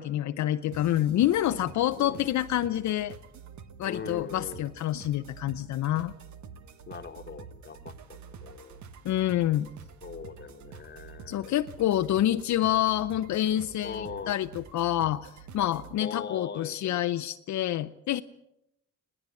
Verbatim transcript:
けにはいかないっていうか、うん、みんなのサポート的な感じで割とバスケを楽しんでた感じだな。なるほど、頑張ったね。うん。そうだよね。そう、結構土日は本当遠征行ったりとか、まあね、他校と試合して、で